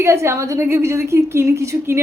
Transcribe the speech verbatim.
ঠিক আছে, আমার জন্য কেউ যদি কিনে কিছু কিনে